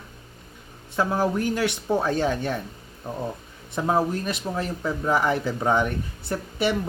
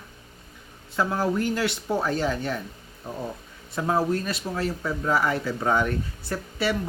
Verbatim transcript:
Sa mga winners po, ayan, yan. Oo. Sa mga winners po ngayong February, February, September,